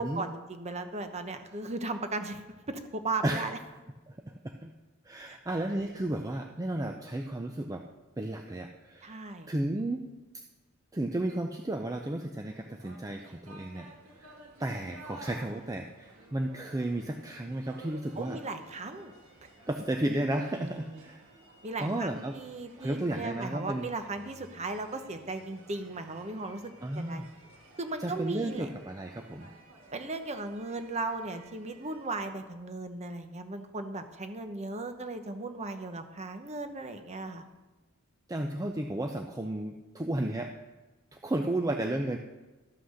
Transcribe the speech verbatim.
อืก่อนจม ริง ๆ ไปแล้วด้วยตอนเนี้ย คือ คือทำประกัน โทรบ้าไม่ได้ อา แล้วทีนี้คือแบบว่า แน่นอนแหละใช้ความรู้สึกแบบเป็นหลักเลยอะ ใช่ ถึง ถึงจะมีความคิดที่แบบว่าเราจะไม่ใส่ใจในการตัดสินใจของตัวเองเนี่ย แต่ ขอใช้คำว่าแต่ มันเคยมีสักครั้งไหมครับที่รู้สึกโอ้ ว่า มีหลายครั้ง ตัดสินใจผิดเนี่ยนะ? มี มีหลาอย๋อ ครัเ้หรอครับ? งที่ ทพอี่ เนยกตัวอย่างี่ย ได้ไหมวหมายคว่ามวเ่ปา็น มีหลายครั้งที่สุดท้ายเราก็เสียใจจริง ๆ หมายความว่ามีความรู้สึกอา ยังไง คือมันก็มจะเป็นเีแหลรื่องเกี่ยวะ กับอะไรครับผม? เป็นเรื่องเกี่ยวกับเงิน เราเนี่ยชีวิตวุ่นวายไปกับเงิน อะไรอย่างเงี้ย เป็นคนแบบใช้เงินเยอะ ก็เลยจะวุ่นวายเกี่ยวกับหาเงิน อะไรอย่างเงี้ยค่ะ แต่เอาเข้าจริง ๆ ผมว่าสังคมทุกวันเนี้ย ทุกคนก็วุ่นวายแต่เรื่องเงิน